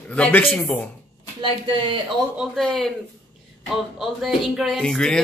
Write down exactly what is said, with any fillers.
The like mixing this, bowl. Like the all all the all, all the ingredients. Ingredients.